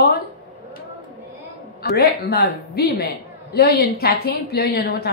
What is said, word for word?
Après ma vie, mais là, il y a une catine, puis là, il y a une autre